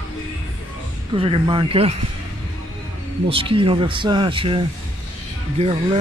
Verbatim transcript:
Cosa che manca? Moschino, Versace, Guerlain.